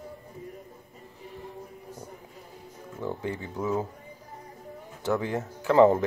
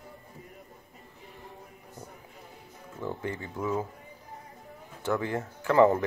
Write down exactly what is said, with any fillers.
Little baby blue W. Come on, baby.